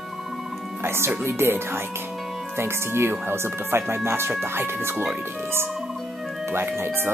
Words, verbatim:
I certainly did, Ike. Thanks to you, I was able to fight my master at the height of his glory days. Black Knight Zard